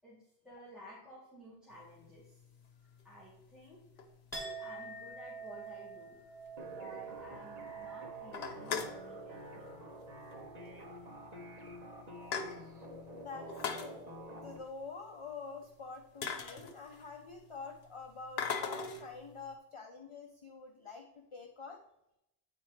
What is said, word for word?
It's the lack of new challenges. I think I'm good at what I do, but I'm not really learning anything new. That's the low uh, spot to be in. Uh, have you thought about what kind of challenges you would like to take on?